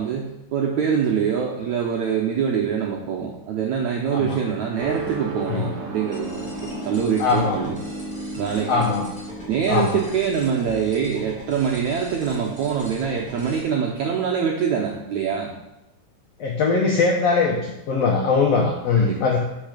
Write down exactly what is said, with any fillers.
வந்து ஒரு பேருந்துலயோ, இல்ல ஒரு மிதிவண்டியிலயோ நம்ம போவோம். அது என்னன்னா இன்னொரு ஆமா. விஷயம் என்னன்னா, நேரத்துக்கு போணும் அப்படிங்கிறது ஒண்ணு இருக்கு. கல்லூரிக்கோ, ஆமா. வேலைக்கோ. ஆமா. ஆமா. நேரத்துக்கே நம்ம இந்த எ எட்டரை மணி நேரத்துக்கு நம்ம போனோம் அப்படின்னா, எட்டரை மணிக்கு நம்ம கிளம்புனாலே வெற்றி தானே இல்லையா? எட்டரை மணிக்கு சேர்ந்தாலே வெற்றி. உண்மதான். அ உண்மதான். ம். கண்டிப்பா. அது